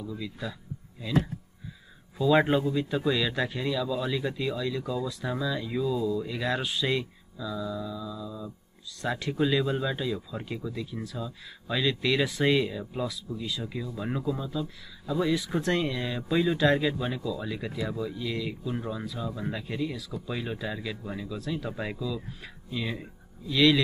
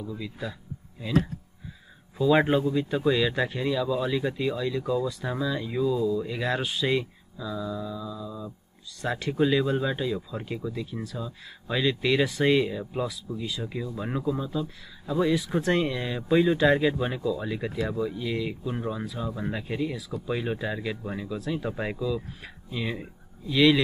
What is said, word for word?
लघुवित्त हैन। Forward लघुवित्तको हेर्दाखेरि अब अलिकति अहिलेको अवस्थामा यो एघार सय साठी को लेभलबाट यो फर्केको देखिन्छ। अहिले तेह्र सय प्लस पुगिसक्यो। भन्नुको मतलब अब यसको चाहिँ पहिलो टार्गेट भनेको अलिकति अब ए कुन रहन्छ भन्दाखेरि यसको पहिलो टार्गेट भनेको चाहिँ तपाईको यही